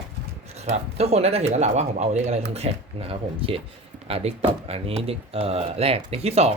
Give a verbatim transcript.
ครับทุกคนน่าจะเห็นแล้วแหละว่าผมเอาเด็กอะไรลงแข่งนะครับผมโอเคอ่าเด็กต่ออันนี้เด็กเอ่อแรกเด็กที่สอง